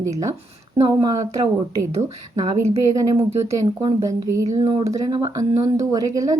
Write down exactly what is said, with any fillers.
ಬಂದಿಲ್ಲ, ನಾವು ಮಾತ್ರ ಹೊರಟಿದ್ದು. ನಾವಿಲ್ಲಿ ಬೇಗನೆ ಮುಗಿಯುತ್ತೆ ಅಂದ್ಕೊಂಡು ಬಂದ್ವಿ. ಇಲ್ಲಿ ನೋಡಿದ್ರೆ ನಾವು ಹನ್ನೊಂದುವರೆಗೆಲ್ಲ